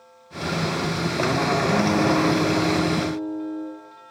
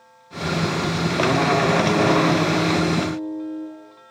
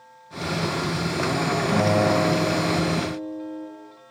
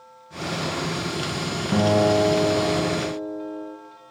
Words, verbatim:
(no speech)